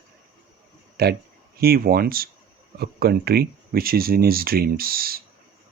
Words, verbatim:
that he wants a country which is in his dreams.